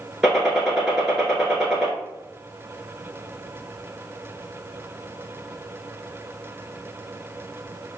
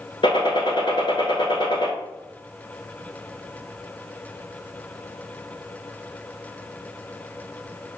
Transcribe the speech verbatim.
(no speech)